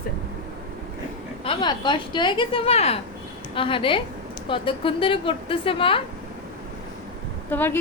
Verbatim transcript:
আমা কষ্ট হয়ে গেছে মা? আহারে কতক্ষণ ধরে পড়তেছে মা? তোমার কি